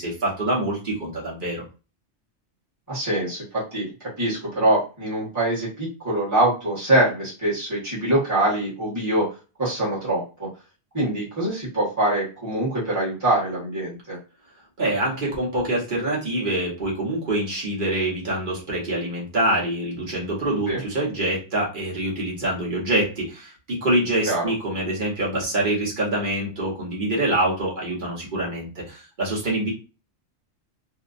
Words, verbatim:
se è fatto da molti conta davvero. Ha senso, infatti capisco, però in un paese piccolo l'auto serve spesso e i cibi locali o bio costano troppo. Quindi cosa si può fare comunque per aiutare l'ambiente? Beh, anche con poche alternative puoi comunque incidere evitando sprechi alimentari, riducendo Sì, prodotti usa e getta e riutilizzando gli oggetti. Piccoli gesti, chiaro. come ad esempio abbassare il riscaldamento o condividere l'auto, aiutano sicuramente. La sostenibilità